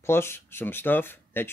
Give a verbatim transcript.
plus some stuff that